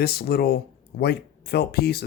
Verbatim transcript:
This little white felt piece